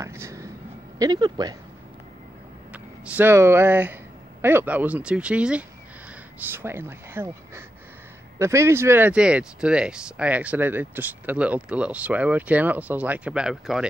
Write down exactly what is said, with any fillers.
in a good way. So uh, I hope that wasn't too cheesy. Sweating like hell. The previous video I did to this, I accidentally just a little a little swear word came out, so I was like, I better record it